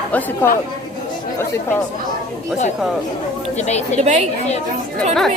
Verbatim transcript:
What's it called? What's it called? What's it called? Debate. Debate. No, not